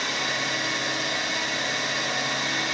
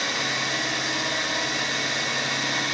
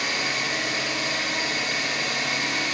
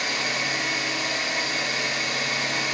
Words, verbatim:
(no speech)